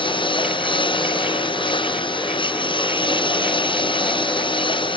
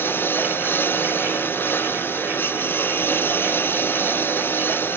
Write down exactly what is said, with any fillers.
(no speech)